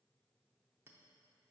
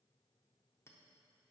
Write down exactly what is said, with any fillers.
(no speech)